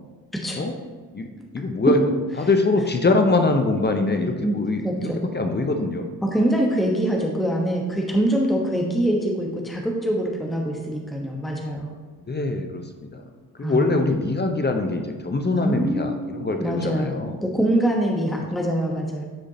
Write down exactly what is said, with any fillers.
그쵸. 어? 이 이거 뭐야 이거 다들 서로 지 자랑만 하는 공간이네. 이렇게 보이 그렇죠. 이렇게밖에 안 보이거든요. 아 굉장히 괴기하죠. 그 안에 그 점점 더 괴기해지고 있고 자극적으로 변하고 있으니깐요. 맞아요. 네 그렇습니다. 그리고 원래 아. 우리 미학이라는 게 이제 겸손함의 미학 이런 걸 맞아요. 배우잖아요. 또 공간의 미학. 맞아요, 맞아요.